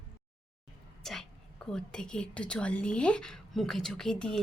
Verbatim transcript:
যাই কুয়োর থেকে একটু জল নিয়ে মুখে চোখে দিয়ে